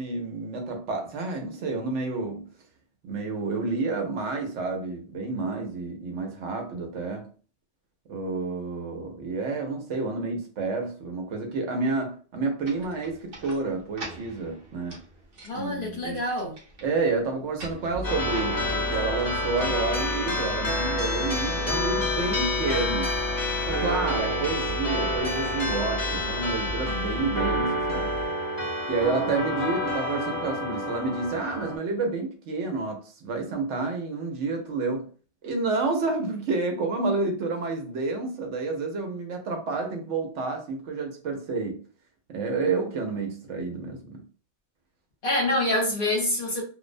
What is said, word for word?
me atrapalha, ah, não sei, eu ando meio, meio, eu lia mais, sabe, bem mais e, e mais rápido até. Uh, e é, eu não sei, eu ando meio disperso. É uma coisa que a minha, a minha prima é escritora, poetisa, né? Olha, que legal. É, eu tava conversando com ela sobre isso, porque ela lançou agora um livro, ela me mandou um livro, é um livro bem pequeno. Claro, é poesia, é poesia simbólica, então é uma leitura bem densa, sabe? E aí ela até me disse, eu tava conversando com ela sobre isso, ela me disse, ah, mas meu livro é bem pequeno, ó, tu vai sentar e em um dia tu leu. E não, sabe, porque como é uma leitura mais densa, daí às vezes eu me atrapalho, tenho que voltar, assim, porque eu já dispersei. É eu que ando meio distraído mesmo, né? É, não, e às vezes se você